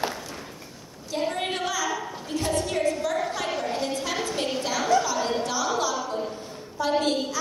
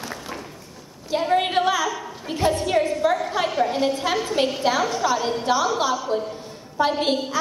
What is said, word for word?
Get ready to laugh, because here's Bert Piper in an attempt to make downtrodden Don Lockwood by being